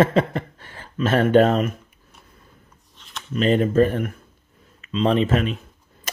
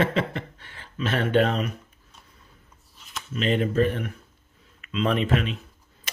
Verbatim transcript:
Man down. Made in Britain. Money penny.